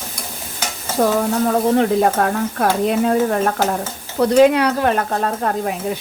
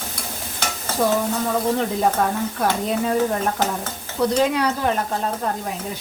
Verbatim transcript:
ചുവന്ന മുളകൊന്നും ഇടില്ല, കാരണം കറി തന്നെ ഒരു വെള്ള കളർ. പൊതുവേ ഞങ്ങൾക്ക് വെള്ള കളർ കറി ഭയങ്കര